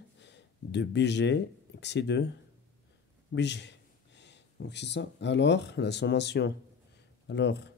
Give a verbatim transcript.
de B G, excès de B G. Donc c'est ça. Alors, la sommation, alors